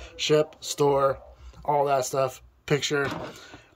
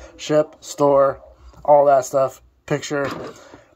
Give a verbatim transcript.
ship, store, all that stuff, picture.